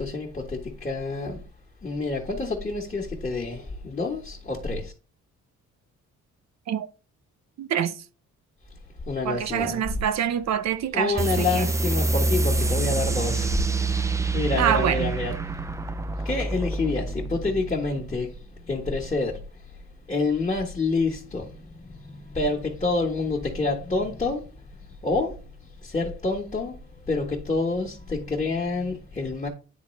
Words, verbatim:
Situación hipotética. Mira, ¿cuántas opciones quieres que te dé? ¿Dos o tres? Eh, tres. Una Porque ya que es lástima. una situación hipotética, ya Una sé que... lástima por ti porque te voy a dar dos. Mira, Ah, mira, mira, bueno. mira. ¿Qué elegirías hipotéticamente entre ser el más listo, pero que todo el mundo te crea tonto, o ser tonto, pero que todos te crean el más